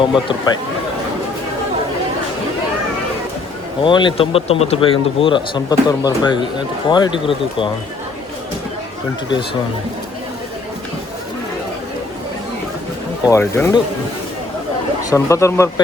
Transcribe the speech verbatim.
ತೊಂಬತ್ತು ರೂಪಾಯಿ ಓನ್ಲಿ ತೊಂಬತ್ತೊಂಬತ್ತು ರೂಪಾಯಿಗೆ ಒಂದು ಪೂರ ಸಂಪತ್ತೊಂಬತ್ತು ರೂಪಾಯಿಗೆ ಅದು ಕ್ವಾಲಿಟಿ ಬರೋದಪ್ಪ ಟ್ವೆಂಟಿ ಡೇಸ್ ಕ್ವಾಲಿಟಿ ಉಂಟು ಸಂಪತ್ತೊಂಬತ್ತು ರೂಪಾಯಿ